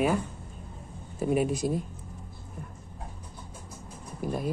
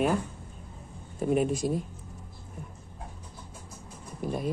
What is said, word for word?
Ya, kita pindahin di sini. Ya. Kita pindahin.